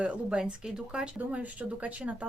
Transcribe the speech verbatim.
Лубенський Дукач. Думаю, що Дукачі Наталки